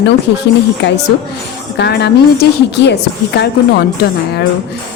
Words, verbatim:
সেইখিনি শিকাইছোঁ কাৰণ আমি এতিয়া শিকি আছোঁ, শিকাৰ কোনো অন্ত নাই আৰু